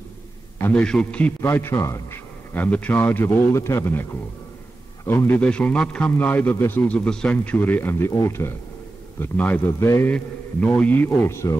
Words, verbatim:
And they shall keep thy charge, and the charge of all the tabernacle. Only they shall not come nigh the vessels of the sanctuary and the altar, that neither they nor ye also